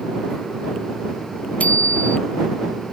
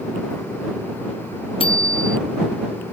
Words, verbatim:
(no speech)